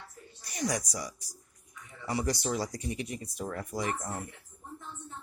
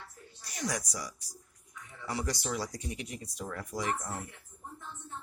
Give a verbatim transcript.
Damn, that sucks. Um, a good story like the Kenneka Jenkins story. I feel like um,